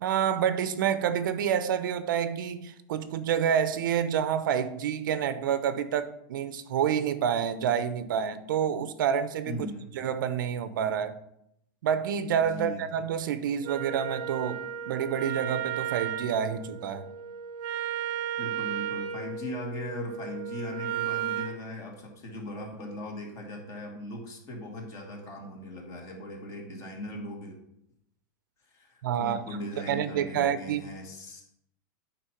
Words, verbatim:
हाँ, बट इसमें कभी कभी ऐसा भी होता है कि कुछ कुछ जगह ऐसी है जहाँ फाइव जी के नेटवर्क अभी तक मीन्स हो ही नहीं पाए हैं, जा ही नहीं पाए हैं, तो उस कारण से भी कुछ कुछ हम्म। जगह पर नहीं हो पा रहा है। बाकी जी ज्यादातर जी। जगह तो सिटीज वगैरह में तो बड़ी बड़ी जगह पे तो फाइव जी आ ही चुका है। बिल्कुल बिल्कुल, फाइव जी आ गया है। और फाइव जी आने के बाद मुझे लगा है अब सबसे जो बड़ा बदलाव देखा जाता है, अब लुक्स पे बहुत ज्यादा काम होने लगा है। बड़े बड़े डिजाइनर लोग हाँ, फोन को जैसे डिजाइन मैंने करने देखा है लगे कि हैं।